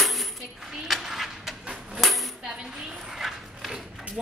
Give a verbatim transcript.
one sixty, one seventy,